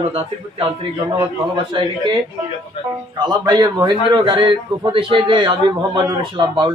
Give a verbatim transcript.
জাতির প্রতি আন্তরিক ধন্যবাদ ভালোবাসা রেখে কালাম ভাইয়ের মহেন্দ্র গাড়ির উপদেশে যে আমি মোহাম্মদ নুরুল ইসলাম বাউল